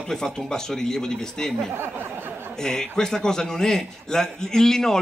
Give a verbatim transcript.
hai fatto un bassorilievo di bestemmie. Eh, questa cosa non è... La, il linoleo